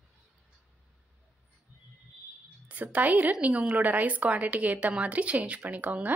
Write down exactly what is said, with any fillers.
So தயிர் நீங்கள் உங்களோட ரைஸ் குவான்டிட்டிக்கு ஏற்ற மாதிரி சேஞ்ச் பண்ணிக்கோங்க.